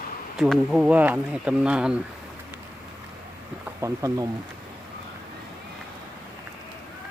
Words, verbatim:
จวนผู้ว่าในตำนานนครพนม